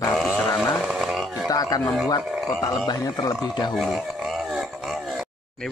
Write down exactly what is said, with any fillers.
batu cerana, kita akan membuat kotak lebahnya terlebih dahulu.